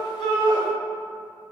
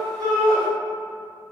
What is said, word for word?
(no speech)